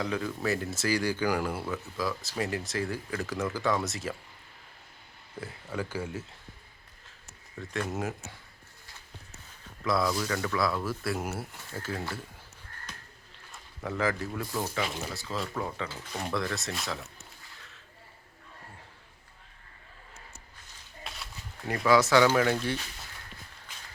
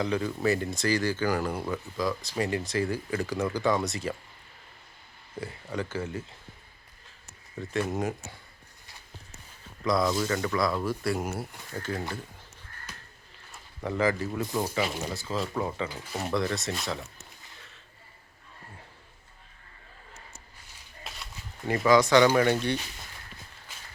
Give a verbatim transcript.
നല്ലൊരു മെയിൻ്റെനൻസ് ചെയ്തേക്കാണ്. ഇപ്പോൾ മെയിൻ്റെനൻസ് ചെയ്ത് എടുക്കുന്നവർക്ക് താമസിക്കാം. അലക്കുകല്ല്, ഒരു തെങ്ങ്, പ്ലാവ്, രണ്ട് പ്ലാവ്, തെങ്ങ് ഒക്കെ ഉണ്ട്. നല്ല അടിപൊളി പ്ലോട്ടാണ്, നല്ല സ്ക്വയർ പ്ലോട്ടാണ്. ഒമ്പതര സെൻറ്റ് സ്ഥലം. ഇനിയിപ്പോൾ ആ സ്ഥലം വേണമെങ്കിൽ